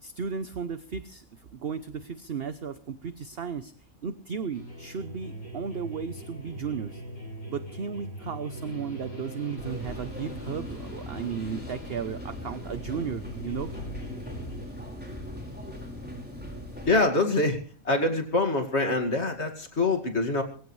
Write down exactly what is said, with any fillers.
Students from the fifth, going to the fifth semester of computer science, in theory, should be on their ways to be juniors. But can we call someone that doesn't even have a GitHub, I mean, tech area account, a junior, you know? Yeah, totally. I got your point, my friend, and yeah, that's cool because you know